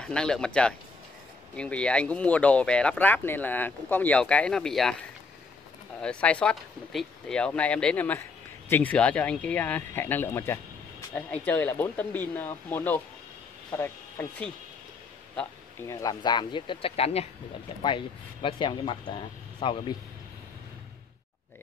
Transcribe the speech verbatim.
năng lượng mặt trời. Nhưng vì anh cũng mua đồ về lắp ráp nên là cũng có nhiều cái nó bị uh, sai sót một tí. Thì uh, hôm nay em đến em uh, chỉnh sửa cho anh cái uh, hệ năng lượng mặt trời. Đây, anh chơi là bốn tấm pin uh, mono fancy. Đó, anh uh, làm dàn giết rất chắc chắn nhé. Bây giờ em sẽ quay bác xem cái mặt uh, sau cái pin.